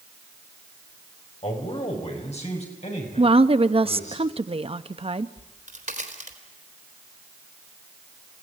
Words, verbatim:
A whirlwind seems anything. While they were thus comfortably occupied,